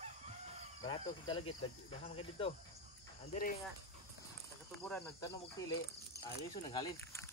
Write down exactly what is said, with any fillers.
Barato sa dalagit, daghan mga dito. Andire nga sa katuburan nagtanong og sili, ah iso naghalin.